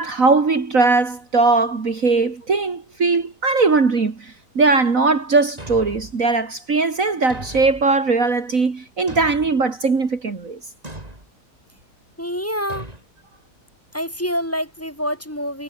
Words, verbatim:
how we dress, talk, behave, think, feel, and even dream. They are not just stories, they are experiences that shape our reality in tiny but significant ways. Yeah, I feel like we watch movies